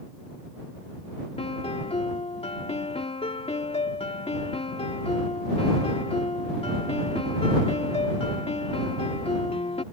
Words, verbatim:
(no speech)